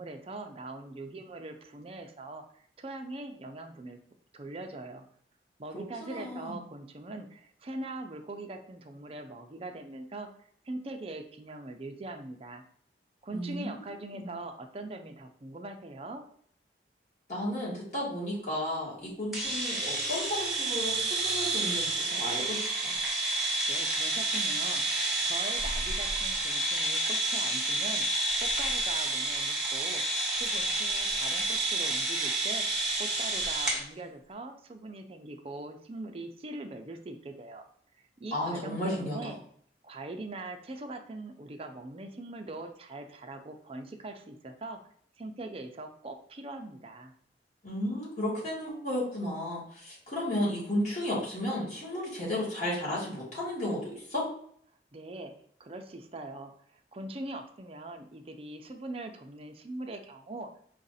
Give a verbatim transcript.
에서 나온 유기물을 분해해서 토양에 영양분을 돌려줘요. 먹이 탓을 해서 곤충은 새나 물고기 같은 동물의 먹이가 되면서 생태계의 균형을 유지합니다. 곤충의 음. 역할 중에서 어떤 점이 더 궁금하세요? 나는 듣다 보니까 이 곤충이 어떤 방식으로 수분을 줬는지 더 알고 싶어. 네, 그러셨군요. 벌, 나비 같은 곤충이 꽃에 앉으면 꽃가루가 몸에 묻고 그 곤충이 다른 꽃으로 움직일 때 꽃가루가 옮겨져서 수분이 생기고 식물이 씨를 맺을 수 있게 돼요. 이 아, 과정 정말 신기하다. 때문에 과일이나 채소 같은 우리가 먹는 식물도 잘 자라고 번식할 수 있어서 생태계에서 꼭 필요합니다. 음, 그렇게 되는 거였구나. 그러면 이 곤충이 없으면 식물이 제대로 잘 자라지 못하는 경우도 있어? 네, 그럴 수 있어요. 곤충이 없으면 이들이 수분을 돕는 식물의 경우